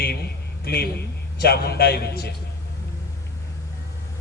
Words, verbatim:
क्लीं क्लीं चामुंडाय विचे।